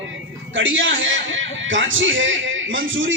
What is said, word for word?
कड़िया है, कांची है, मंसूरी